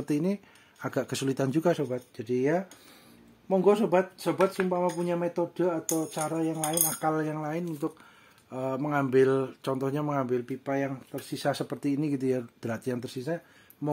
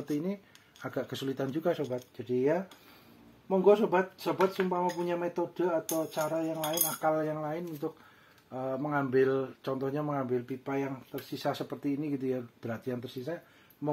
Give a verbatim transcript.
ini agak kesulitan juga sobat. Jadi ya monggo sobat, sobat sumpama punya metode atau cara yang lain, akal yang lain untuk uh, mengambil, contohnya mengambil pipa yang tersisa seperti ini gitu ya, berat yang tersisa,